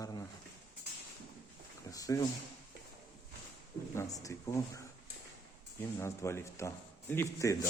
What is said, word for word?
Гарно. Красиво. п'ятнадцятий поверх. І в нас два ліфта. Ліфти, да.